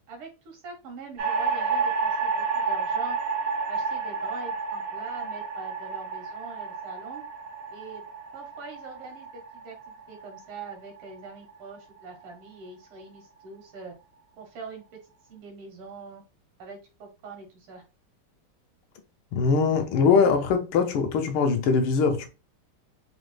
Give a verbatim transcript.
Avec tout ça, quand même, je vois les gens dépenser beaucoup d'argent, acheter des grands écrans plats, mettre euh, dans leur maison, dans le salon. Et parfois, ils organisent des petites activités comme ça avec les amis proches ou de la famille et ils se réunissent tous euh, pour faire une petite ciné maison avec du popcorn et tout ça. Hmm, ouais, après, là, tu, toi, tu parles du téléviseur. Tu,